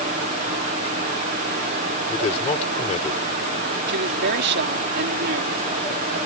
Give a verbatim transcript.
It is not permitted. It is very shallow and narrow.